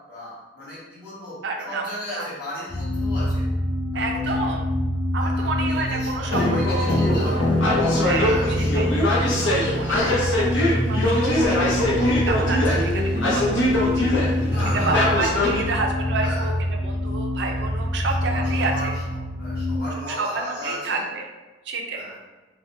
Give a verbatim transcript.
আ মানে কি বলবো? সব একদম, জায়গায় আছে, বাড়ির মধ্যেও আছে। একদম। আমার তো মনেই হয় না কোন সম্পর্ক সবাইকে যে বলতে হবে। I was right. You know, I just said, I just said, dude, you don't do that. I said, dude, don't do that. I said, dude, don't do that. এটা That was বাবা-মা no. এটা husband wife হোক, এটা বন্ধু হোক, ভাই বোন হোক, সব জায়গাতেই আছে। আ সবার মত সবার আলাদা মধ্যেই আছে। থাকবে। সেটাই। হ্যাঁ।